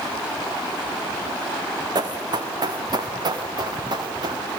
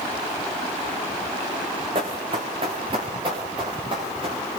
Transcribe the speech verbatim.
(no speech)